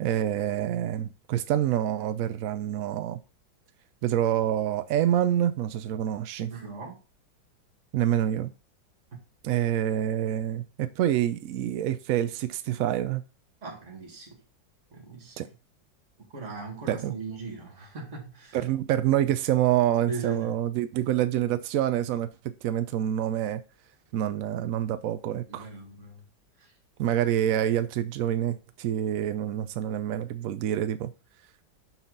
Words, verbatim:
Eh, quest'anno verranno... Vedrò Eman, non so se lo conosci, No. nemmeno io. Eh, e poi i- Eiffel sessantacinque. Ah, grandissimi, Sì. grandissimi. Ancora, ancora Per, stanno in giro. per- per noi che siamo, Sì, sì, sì. siamo di, di quella generazione sono effettivamente un nome non, non da poco, ecco. Vero, vero. Magari agli altri giovinetti non, non sanno nemmeno che vuol dire, tipo.